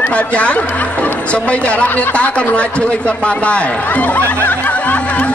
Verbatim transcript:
Phải chán, xong bây giờ ra người ta cầm lại chơi con bàn này.